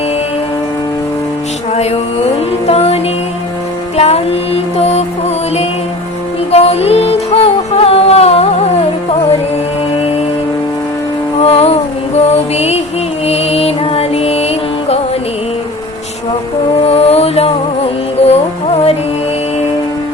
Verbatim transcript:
সায়ন্তনে ক্লান্ত ফুলে গন্ধ হওয়ার পরে অঙ্গবিহীন আলিঙ্গনে সকল অঙ্গ ভরে।